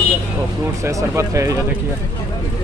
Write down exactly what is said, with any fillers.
तो फ्रूट्स है, शरबत है, ये देखिए।